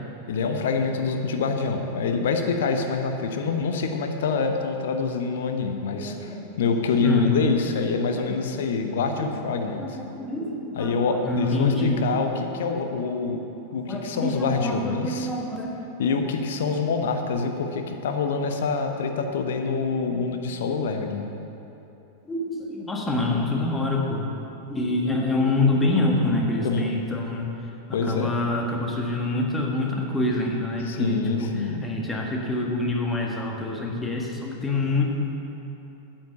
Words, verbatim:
Ele é um fragmento de Guardião. Ele vai explicar isso mais na frente. Eu não, não sei como é que estão tá, traduzindo no anime, mas no que eu li no inglês, aí é mais ou menos isso aí, Guardian Fragment. Aí eu, eles vão explicar o que, que é o, o, o que, que são os Guardiões e o que, que são os Monarcas e por que que tá rolando essa treta toda aí no mundo de Solo Leveling. Nossa, mano, tudo da hora, pô. E é, é um mundo bem amplo, né, que eles têm, então acaba, é. acaba surgindo muita, muita coisa ainda, né? Sim, que, tipo, sim. A gente acha que o nível mais alto é o Zanquies, só que tem muito